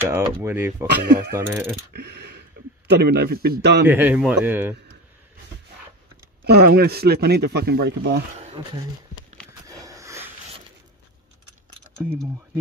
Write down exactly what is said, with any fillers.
that up when he fucking last done it. Don't even know if it's been done. Yeah, he might, yeah. Oh, I'm gonna slip. I need the fucking breaker bar. Okay. I need more.